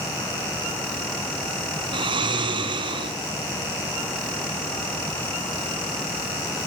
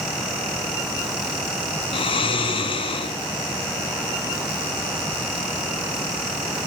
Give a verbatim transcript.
(no speech)